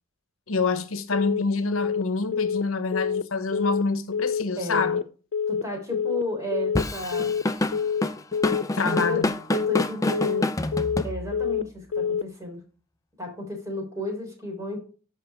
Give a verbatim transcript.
E eu acho que isso tá me impedindo, na, me impedindo, na verdade, de fazer os movimentos que eu preciso, é, sabe? Tu tá, tipo, é, tu tá... Travada. É exatamente isso que tá acontecendo. Tá acontecendo coisas que vão